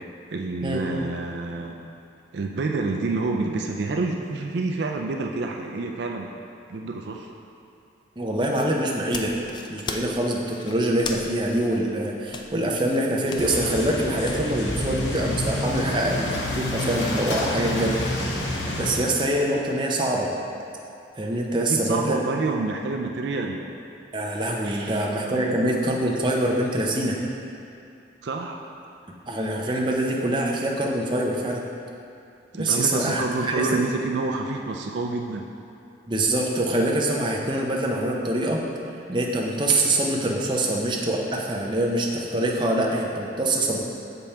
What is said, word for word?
ال البِدَل دي اللي هو بيلبسها دي، هل في في فعلًا بِدَل كده حقيقية فعلًا ضد الرصاص؟ والله يا معلم مش بعيدة، مش بعيدة خالص بالتكنولوجيا اللي إحنا فيها دي وال والأفلام اللي إحنا فيها دي، أصل خلي بالك الحاجات اللي هُم بيلبسوها دي بتبقى مستوحاة من الحقيقة الحقيقة فعلًا أو حاجة كده، بس يا اسطى هي النقطة إن هي صعبة، فاهمني أنت أكيد لسه ما صعبة أنت وغالية ومحتاجة material يا لهوي! ده محتاجة كمية carbon fiber بنت لذينة. صح؟ يعني حرفيًا البدلة دي كلها هتلاقيها carbon fiber فعلًا، أنت بس عندك أصل يسطا الcarbon fiber ميزة فيه إن هو خفيف بس قوي جدًا. بالضبط، وخلي بالك يا اسطا هيكون البدلة معمولة بطريقة إن هي تمتص صلة الرصاصة مش توقّفها، اللي هي مش تخترقها لأ هي تمتص صل